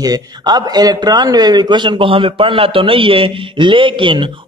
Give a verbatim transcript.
है। अब electron wave equation को हमें पढ़ना तो नहीं है, लेकिन